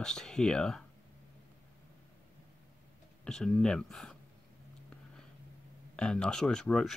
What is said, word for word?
Just here is a nymph, and I saw this roach